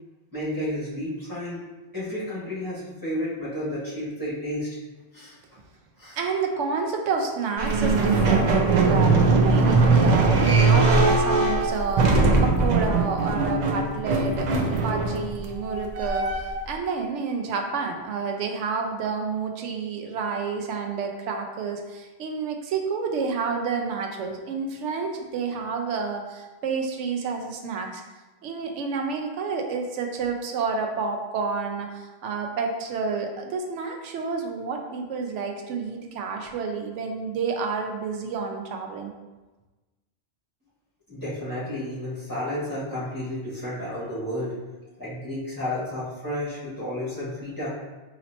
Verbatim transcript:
Mankind is retrying. Every country has a favorite method that shapes their taste. And the concept of snacks is different everywhere. Like uh, north sounds uh, pakoda or a cutlet, bhaji, muruk. And then in Japan, uh, they have the mochi, rice, and uh, crackers. In Mexico, they have the nachos. In French, they have uh, pastries as snacks. In, in America, it's a chips or a popcorn, uh, petrol. The snack shows what people likes to eat casually when they are busy on traveling. Definitely, even salads are completely different around the world. Like Greek salads are fresh with olives and feta.